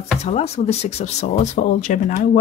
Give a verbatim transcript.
to tell us with the Six of Swords for all Gemini.